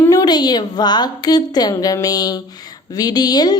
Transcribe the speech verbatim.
என்னுடைய வாக்கு தங்கமே, விடியல்